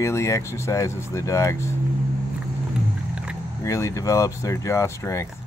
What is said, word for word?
Really exercises the dogs, really develops their jaw strength.